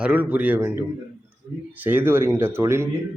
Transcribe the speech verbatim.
அருள் புரிய வேண்டும். செய்து வருகின்ற தொழில்